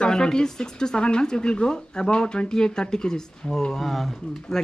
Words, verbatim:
perfectly six to seven months, it will grow about twenty-eight, thirty kgs. Oh, uh. mm. like